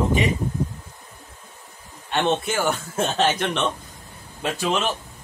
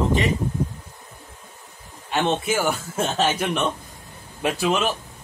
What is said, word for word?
Okay? I'm okay or I don't know. But tomorrow